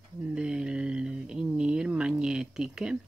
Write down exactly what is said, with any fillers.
del, in N I R magnetiche,